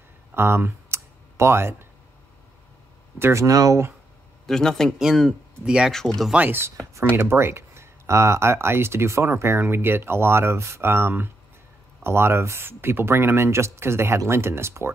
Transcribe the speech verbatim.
Um, but there's no, there's nothing in the actual device for me to break. Uh, I, I used to do phone repair, and we'd get a lot of, um, a lot of people bringing them in just because they had lint in this port.